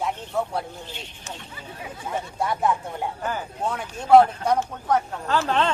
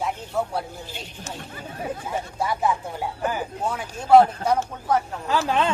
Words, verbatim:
கண்டிப்பா போடுங்க தாக்காத்தவல போன தீபாவளிக்கு தானே குளிப்பாட்டணும்.